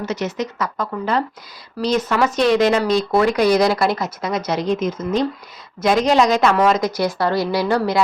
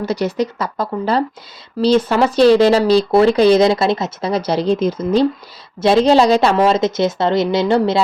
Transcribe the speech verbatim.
అంత చేస్తే తప్పకుండా మీ సమస్య ఏదైనా, మీ కోరిక ఏదైనా కానీ ఖచ్చితంగా జరిగే తీరుతుంది. జరిగేలాగైతే అమ్మవారితో చేస్తారు. ఎన్నెన్నో మిరా